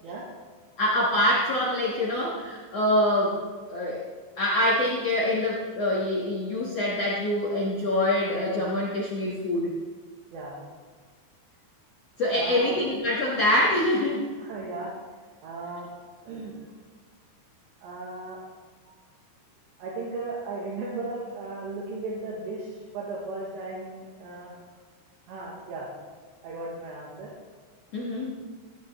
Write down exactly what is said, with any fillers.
Yeah. A- apart from, like, you know, uh, uh, I, I think, uh, in the uh, you, you said that you enjoyed uh, Jammu and Kashmir food. Yeah. So a- Uh, anything apart from that? yeah. Uh, uh, I think uh, I remember the uh, looking at the dish for the first time. Uh, ah, yeah, I got my answer. Hmm.